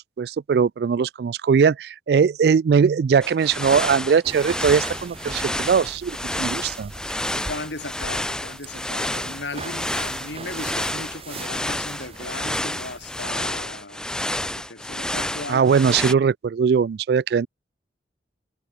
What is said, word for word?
supuesto, pero, pero no los conozco bien. Eh, eh, me- ya que mencionó a Andrea Cherry, todavía está con Aterciopelados. Sí, me gusta. Acaban de sacar, acaban de sacar un álbum. A mí me gustó mucho cuando estaban de hasta hasta el tercer cuarto Ah, álbum. bueno, sí lo recuerdo yo. No sabía que